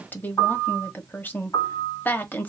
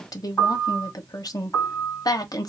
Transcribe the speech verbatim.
to be walking with a person fat and